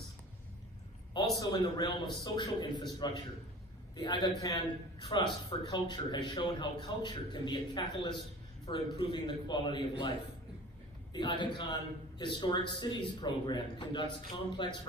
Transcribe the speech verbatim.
Also in the realm of social infrastructure, the Aga Khan Trust for Culture has shown how culture can be a catalyst for improving the quality of life. The Aga Khan Historic Cities program conducts complex